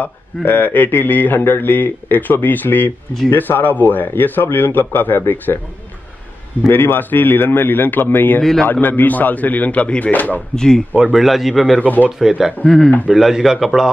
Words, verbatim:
अस्सी ली, हंड्रेड ली, एक सौ बीस ली, ये सारा वो है। ये सब लीलन क्लब का फैब्रिक्स है। मेरी मास्टरी लीलन में, लीलन क्लब में ही है। आज मैं बीस साल से लीलन क्लब ही बेच रहा हूँ जी। और बिरला जी पे मेरे को बहुत फेथ है। बिरला जी का कपड़ा